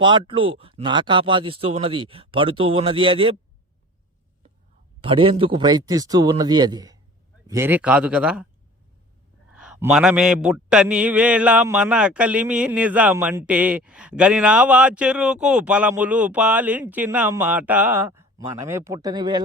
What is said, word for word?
పాట్లు నాకాపాదిస్తూ ఉన్నది, పడుతూ ఉన్నది అదే, పడేందుకు ప్రయత్నిస్తూ ఉన్నది అదే, వేరే కాదు కదా. మనమే బుట్టని వేళ మన కలిమి నిజమంటే గనినావా చెరుకు ఫలములు పాలించిన మాట. మనమే పుట్టని వేళ